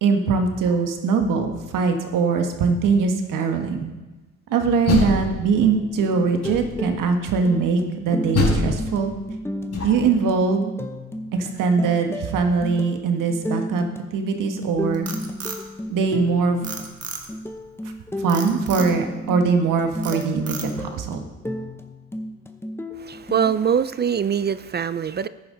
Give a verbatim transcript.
impromptu snowball fights, or spontaneous caroling. I've learned that being too rigid can actually make the day stressful. Do you involve extended family in these backup activities, or they more fun for or they more for the immediate household? Well, mostly immediate family, but